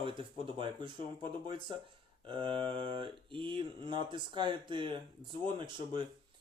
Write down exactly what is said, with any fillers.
ставите вподобайку, якщо вам подобається. І натискаєте дзвоник, щоб